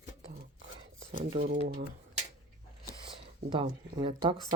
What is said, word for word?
Так, це дорога. Да, так само.